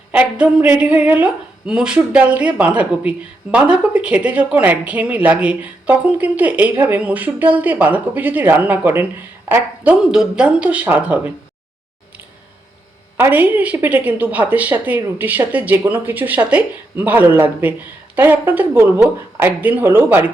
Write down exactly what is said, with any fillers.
একদম রেডি হয়ে গেল মসুর ডাল দিয়ে বাঁধাকপি। বাঁধাকপি খেতে যখন একঘেয়েমি লাগে তখন কিন্তু এইভাবে মসুর ডাল দিয়ে বাঁধাকপি যদি রান্না করেন একদম দুর্দান্ত স্বাদ হবে। আর এই রেসিপিটা কিন্তু ভাতের সাথে, রুটির সাথে, যে কোনো কিছুর সাথেই ভালো লাগবে। তাই আপনাদের বলবো একদিন হলেও বাড়িতে